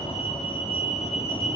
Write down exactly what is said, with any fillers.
(no speech)